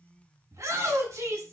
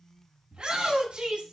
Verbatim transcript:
Oh, jeez.